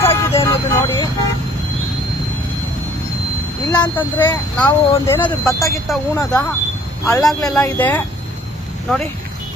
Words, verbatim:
ಆಗಿದೆ ಅನ್ನೋದು ನೋಡಿ. ಇಲ್ಲ ಅಂತಂದ್ರೆ ನಾವು ಒಂದೇನಾದ್ರು ಭತ್ತ ಗಿತ್ತ ಉಣೋದ ಹಳ್ಳಗಳೆಲ್ಲ ಇದೆ ನೋಡಿ.